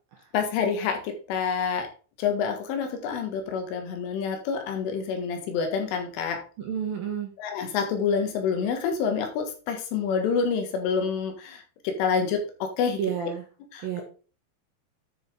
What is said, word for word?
Pas hari H kita coba, aku kan waktu itu ambil program hamilnya tuh ambil inseminasi buatan kan, Kak. Mhm mhm. Nah, satu bulan sebelumnya kan suami aku tes semua dulu nih sebelum kita lanjut, oke gitu ya. Iya iya.